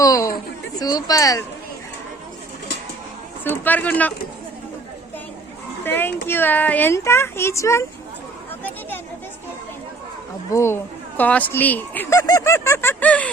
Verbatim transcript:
ఓ super super గా ఉన్నావు. Thank you. ఎంత ఈచ్ వన్? అబ్బో కాస్ట్లీ.